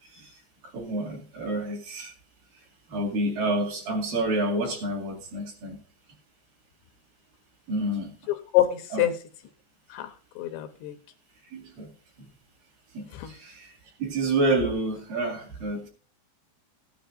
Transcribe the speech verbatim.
Come on. All right. I'll be. I'll, I'm sorry. I'll watch my words next time. Mm. You call me Oh, sensitive. Ha, God, I beg. it is well. Oh, ah, God.